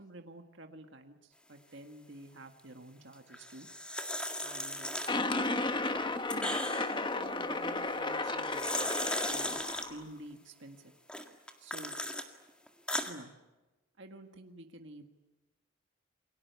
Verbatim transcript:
remote travel guides, but then they have their own charges too. And uh, travel guides are extremely expensive. So, you know, I don't think we can